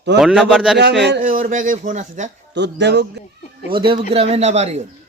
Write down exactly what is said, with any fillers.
Phone number জানিস না? ওর ব্যাগে ফোন আছে, দেখ। তোর দেব ও দেবগ্রামে না বাড়ি ওর?